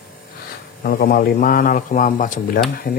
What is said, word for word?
nol koma lima, nol koma empat sembilan ini